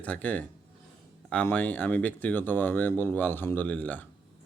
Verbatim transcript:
থাকে আমি আমি ব্যক্তিগতভাবে বলবো আলহামদুলিল্লাহ।